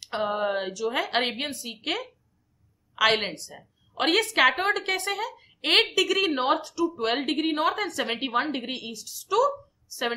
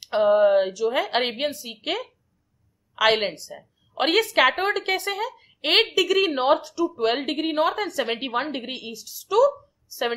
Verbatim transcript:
जो है अरेबियन सी के आइलैंड्स हैं। और ये स्कैटर्ड कैसे है, eight degree north to twelve degree north and seventy one degree east to